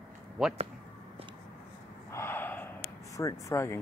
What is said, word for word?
What? Frick fragging